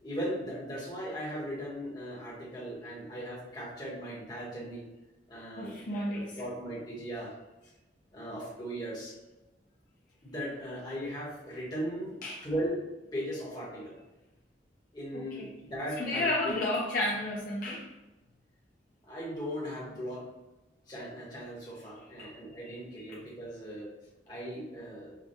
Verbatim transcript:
Even that, that's why I have written uh, article and I have captured my entire journey uh, Nice. throughout my T G R uh, of two years, that uh, I have written twelve pages of article. In Okay. So that, do you I have a blog channel or something? I don't have blog chan- uh, channel so far, and I didn't create because uh, I uh,